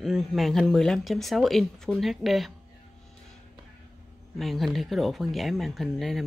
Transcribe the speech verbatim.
Ừ, màn hình mười lăm chấm sáu inch Full hát đê. Màn hình thì cái độ phân giải màn hình đây là